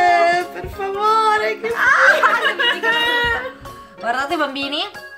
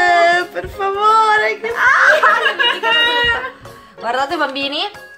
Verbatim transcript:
Per favore, che ah! Guardate bambini,